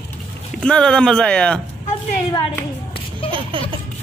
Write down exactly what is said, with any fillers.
इतना ज्यादा मजा आया। अब मेरी बारी।